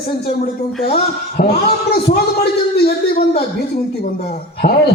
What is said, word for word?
ಸಂಚಾರ ಮಾಡಿಕೊಂತ ಮಾತ್ರ ಸೋದ ಮಾಡಿಕೊಂಡು ಎಲ್ಲಿ ಬಂದ ಬೀಜ ಗುಂತಿ ಬಂದ